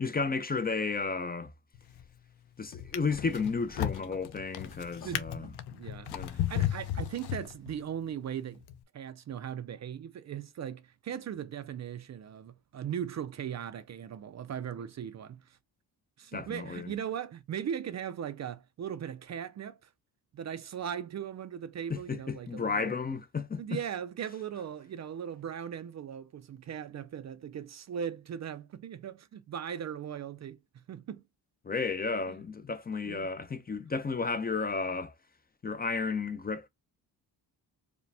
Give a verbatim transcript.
you just got to make sure they uh, just at least keep them neutral in the whole thing, because uh, yeah, yeah. I, I think that's the only way that cats know how to behave. Is like cats are the definition of a neutral, chaotic animal if I've ever seen one. Definitely. You know what? Maybe I could have like a little bit of catnip that I slide to them under the table, you know, like bribe them. Yeah, have a little, you know, a little brown envelope with some catnip in it that gets slid to them, you know, by their loyalty. Great, yeah, definitely. Uh, I think you definitely will have your uh, your iron grip